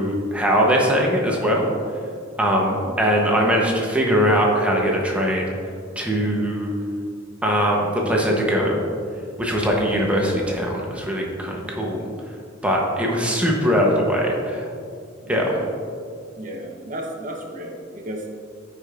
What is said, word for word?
how they're saying it as well. Um, and I managed to figure out how to get a train to uh, the place I had to go, which was like a university town. It was really kind of cool, but it was super out of the way. Yeah. Yeah, that's that's great because